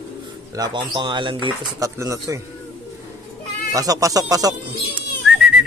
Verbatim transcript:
Wala pa akong pangalan dito sa tatlo na to eh. Pasok, pasok, pasok.